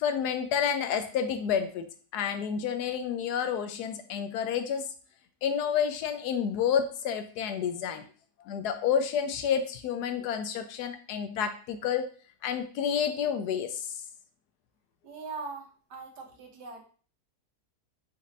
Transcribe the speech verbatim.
for mental and aesthetic benefits. And engineering near oceans encourages innovation in both safety and design. And the ocean shapes human construction in practical and creative ways. Yeah, I completely